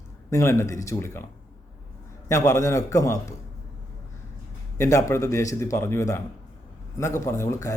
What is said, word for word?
നിങ്ങൾ എന്നെ തിരിച്ചു വിളിക്കണം. ഞാൻ പറഞ്ഞതിനൊക്കെ മാപ്പ്, എൻ്റെ അപ്പോഴത്തെ ദേഷ്യത്തിൽ പറഞ്ഞു ഇതാണ് എന്നൊക്കെ പറഞ്ഞു അവൾ